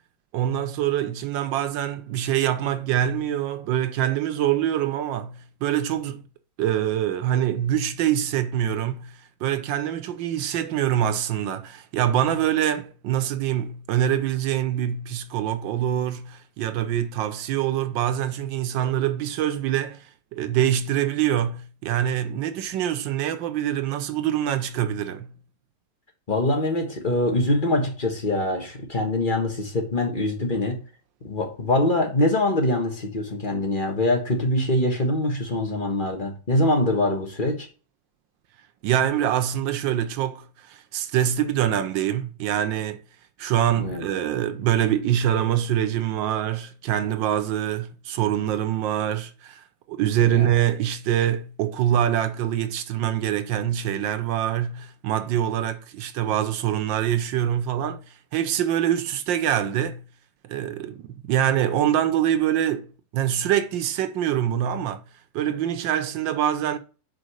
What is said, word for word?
Ondan sonra içimden bazen bir şey yapmak gelmiyor. Böyle kendimi zorluyorum ama böyle çok e, hani güç de hissetmiyorum. Böyle kendimi çok iyi hissetmiyorum aslında. Ya bana böyle nasıl diyeyim önerebileceğin bir psikolog olur ya da bir tavsiye olur. Bazen çünkü insanları bir söz bile e, değiştirebiliyor. Yani ne düşünüyorsun? Ne yapabilirim? Nasıl bu durumdan çıkabilirim? Vallahi Mehmet, e, üzüldüm açıkçası ya. Şu, kendini yalnız hissetmen üzdü beni. Va- Vallahi ne zamandır yalnız hissediyorsun kendini ya? Veya kötü bir şey yaşadın mı şu son zamanlarda? Ne zamandır var bu süreç? Ya Emre aslında şöyle çok stresli bir dönemdeyim. Yani şu an Evet. e, böyle bir iş arama sürecim var. Kendi bazı sorunlarım var. Ya. Üzerine işte okulla alakalı yetiştirmem gereken şeyler var. Maddi olarak işte bazı sorunlar yaşıyorum falan. Hepsi böyle üst üste geldi. E, Yani ondan dolayı böyle yani sürekli hissetmiyorum bunu ama böyle gün içerisinde bazen